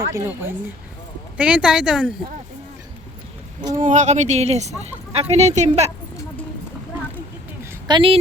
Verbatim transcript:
Kinukuha niya. Tingin tayo doon. Umuha kami dilis. Akin na yung timba. Kanina.